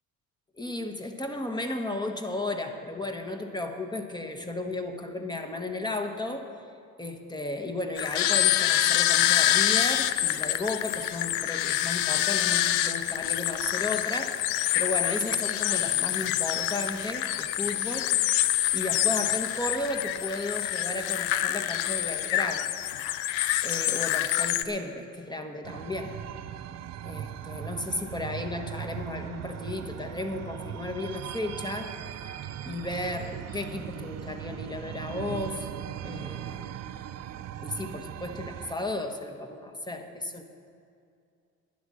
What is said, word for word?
Y está más o menos a ocho horas, pero bueno, no te preocupes que yo los voy a buscar con mi hermana en el auto. Este, y bueno, y ahí podemos conocer la cancha de River y la de Boca, que son, creo que es más importante, no sé si te gustaría conocer otras, pero bueno, esas son como las más importantes de fútbol. Y después acá en Córdoba te puedo llegar a conocer la cancha de Belgrano, eh, o la Estadio Kempes, que es grande también. Este, no sé si por ahí engancharemos algún partidito, tendremos que confirmar bien la fecha y ver qué equipos te gustaría ir a ver a vos. Eh, y sí, por supuesto, el asado se lo vamos a hacer, eso